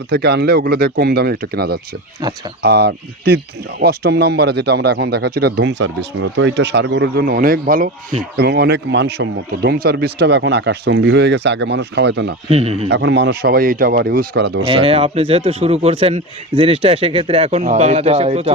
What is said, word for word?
থেকে আনলে ওগুলো দিয়ে কম দামে একটু কেনা যাচ্ছে। আচ্ছা, আর অষ্টম নাম্বারে যেটা আমরা এখন দেখাচ্ছি এটা ধুম সার্ভিস, মূলত এইটা ষাঁড় গরুর জন্য অনেক ভালো এবং অনেক মানসম্মত। ধুম সার্ভিসটাও এখন আকাশচুম্বী হয়ে গেছে, আগে মানুষ খাওয়াইতো না, এখন মানুষ সবাই এইটা আবার ইউজ করা দরকার। আপনি যেহেতু শুরু করছেন জিনিসটা, সেক্ষেত্রে এখন বাংলাদেশে